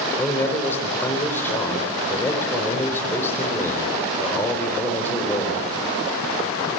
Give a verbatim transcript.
Whenever was the thunder strong, the red cloud is racing in, for all the elemental rolling.